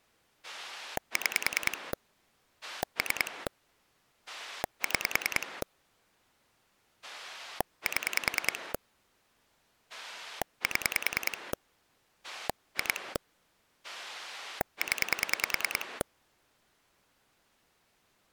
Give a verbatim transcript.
(no speech)